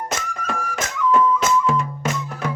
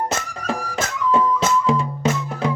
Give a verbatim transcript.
(no speech)